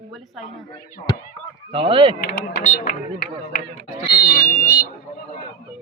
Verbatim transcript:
Walis tayo na. Oo eh.